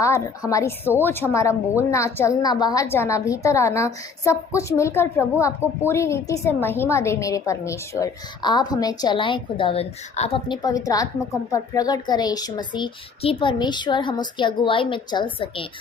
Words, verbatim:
हमारी सोच, हमारा बोलना, चलना, बाहर जाना, भीतर आना, सब कुछ मिलकर प्रभु आपको पूरी रीति से महिमा दे। मेरे परमेश्वर, आप हमें चलाएं खुदावंद, आप अपने पवित्र आत्मा को हम पर प्रकट करें यीशु मसीह की परमेश्वर, हम उसकी अगुवाई में चल सकें